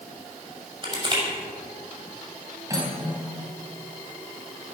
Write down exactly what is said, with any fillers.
(no speech)